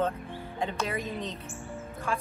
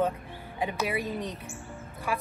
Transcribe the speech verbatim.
At a very unique